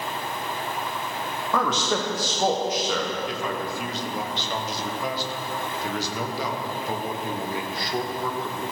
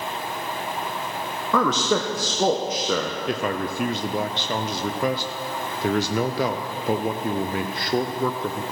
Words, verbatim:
I respect the sculpture, sir. If I refuse the Black Scoundrel's request, there is no doubt but what you will make short work of it.